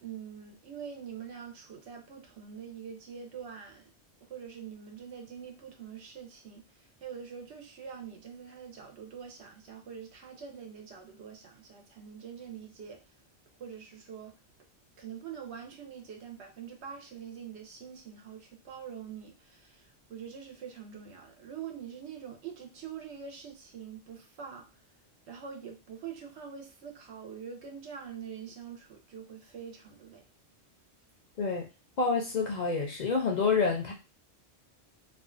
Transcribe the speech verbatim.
嗯，因为你们俩处在不同的一个阶段，或者是你们正在经历不同的事情，那有的时候就需要你站在他的角度多想一下，或者是他站在你的角度多想一下，才能真正理解，或者是说可能不能完全理解，但百分之八十理解你的心情，然后去包容你。我觉得这是非常重要的。如果你是那种一直揪着一个事情不放，然后也不会去换位思考，我觉得跟这样的人相处就会非常的累。对，换位思考也是，因为很多人他